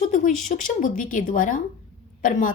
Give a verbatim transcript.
शुद्ध हुई सूक्ष्म बुद्धि के द्वारा परमात्मा